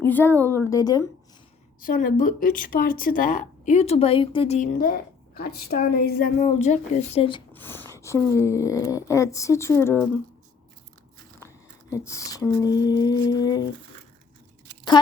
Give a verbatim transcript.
güzel olur dedim. Sonra bu üç parçayı da YouTube'a yüklediğimde kaç tane izleme olacak göstereceğim. Şimdi evet seçiyorum. Evet şimdi